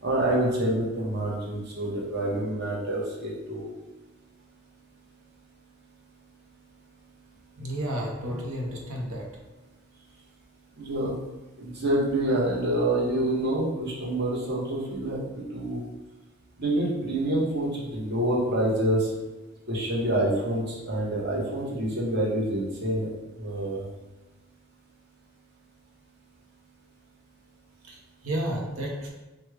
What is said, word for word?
or I would say with the margin, so the driving matters it too. Yeah, I totally understand that. Yeah, exactly, and uh, you know, customers also feel happy to they get premium phones at the lower prices, especially iPhones, and uh, iPhone's resale value is insane. Uh, Yeah, that